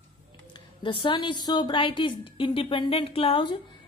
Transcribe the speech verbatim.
The sun is so bright is independent clouds